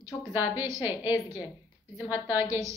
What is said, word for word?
çok güzel bir şey, ezgi. Bizim hatta genç